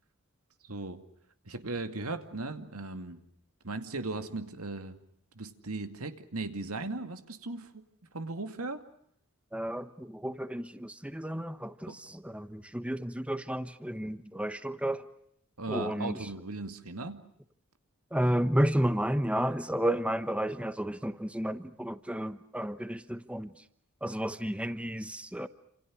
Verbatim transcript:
So, ich habe äh, gehört, ne? Ähm, du meinst ja, du hast mit, äh, du bist die Tech, nee, Designer, was bist du f- vom Beruf her? Äh, beruflich bin ich Industriedesigner, habe das ähm, studiert in Süddeutschland im Bereich Stuttgart Äh, und Automobilindustrie, ne? äh, möchte man meinen, ja, ist aber in meinem Bereich mehr so Richtung Konsumentenprodukte äh, gerichtet und also was wie Handys, äh,